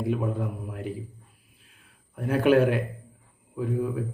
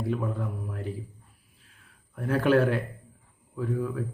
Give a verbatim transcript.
എങ്കിൽ വളരെ നന്നായിരിക്കും. അതിനേക്കാളേറെ ഒരു